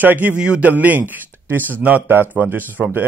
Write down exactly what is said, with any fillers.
So I give you the link. This is not that one. This is from the